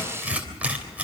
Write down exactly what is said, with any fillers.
(no speech)